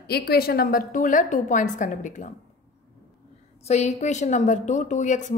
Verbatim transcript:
Equation number டூவில் two points கண்டுபிடிக்கலாம். So equation number two two X